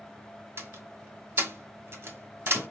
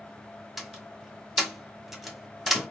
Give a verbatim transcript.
(no speech)